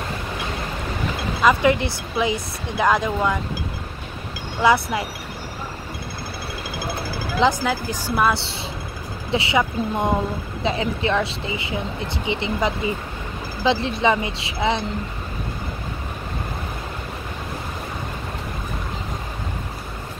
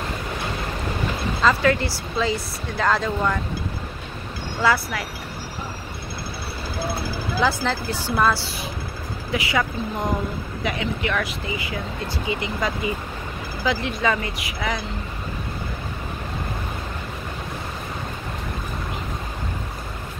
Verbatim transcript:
After this place and the other one, last night, last night we smashed the shopping mall, the M T R station. It's getting badly, badly damaged, and